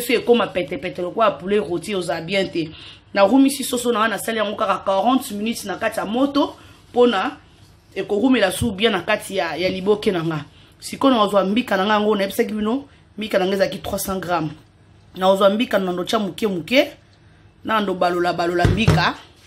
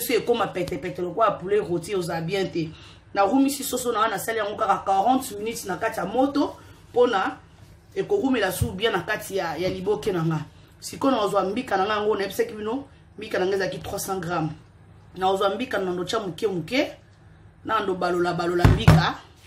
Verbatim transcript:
fait comme pété pété le quoi poulet rôti aux abienté na rumisi soso na na sali yango kaka quarante minutes na kati ya moto pona e ko rumela sou bien na kati ya ya liboke nanga sikono ozwa mbika nanga ngo na epsaki bino mbika nanga ezaki trois cents grammes na ozwa mbika na ndo cha muke muke na ndo balola balola mbika